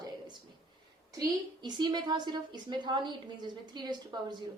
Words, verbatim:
जाएगा इसमें। थ्री इसी में था सिर्फ, इसमें था नहीं, इट मीन्स इसमें three raise to power zero,